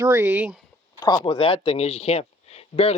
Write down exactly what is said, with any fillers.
three. Problem with that thing is you can't barely